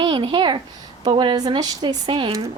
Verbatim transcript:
hair. But what I was initially saying